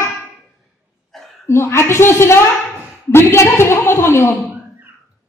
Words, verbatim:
No, atisyo sila, bibigyan natin ako mo kami om.